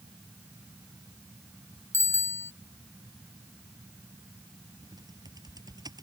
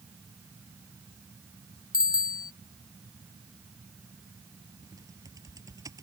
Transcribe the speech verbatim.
(no speech)